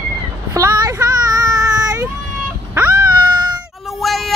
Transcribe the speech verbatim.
Fly high. Hi. Hi. All the way